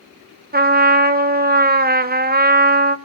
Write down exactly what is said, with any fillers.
(no speech)